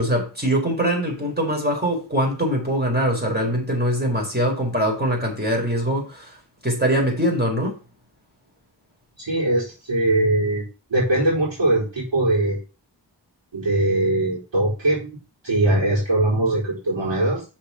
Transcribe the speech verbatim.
O sea, si yo comprara en el punto más bajo, ¿cuánto me puedo ganar? O sea, realmente no es demasiado comparado con la cantidad de riesgo que estaría metiendo, ¿no? Sí, este, depende mucho del tipo de, de token, si es que hablamos de criptomonedas.